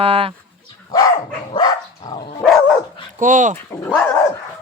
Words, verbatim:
Ko.